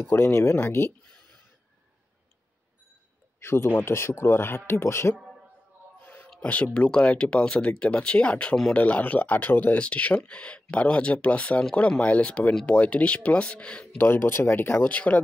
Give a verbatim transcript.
করে নেবেন আগেই। শুধুমাত্র শুক্রবার হাটটি বসে। পাশে ব্লু কালার একটি পালসার দেখতে পাচ্ছি, আঠারো মডেল, আঠারো আঠারোতে রেজিস্ট্রেশন, বারো হাজার প্লাস রান করা, মাইলেজ পাবেন পঁয়ত্রিশ প্লাস, দশ বছর গাড়ি কাগজ করা।